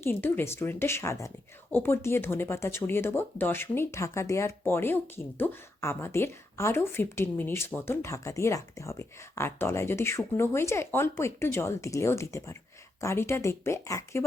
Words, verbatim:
কিন্তু রেস্টুরেন্টের স্বাদ আনে। ওপর দিয়ে ধনেপাতা ছড়িয়ে দেবো। দশ মিনিট ঢাকা দেওয়ার পরেও কিন্তু আমাদের আরও ফিফটিন মিনিটস মতন ঢাকা দিয়ে রাখতে হবে। আর তলায় যদি শুকনো হয়ে যায় অল্প একটু জল দিলেও দিতে পারো। কারিটা দেখবে একেবারে